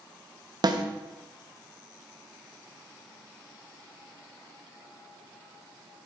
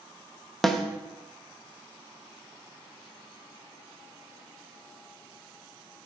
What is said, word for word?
(no speech)